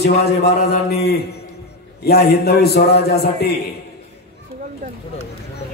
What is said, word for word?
शिवाजी महाराजांनी या हिंदवी स्वराज्यासाठी